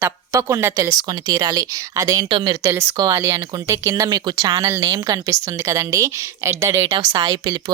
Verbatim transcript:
తప్పకుండా తెలుసుకొని తీరాలి. అదేంటో మీరు తెలుసుకోవాలి అనుకుంటే కింద మీకు ఛానల్ నేమ్ కనిపిస్తుంది కదండి, at the date of Sai పిలుపు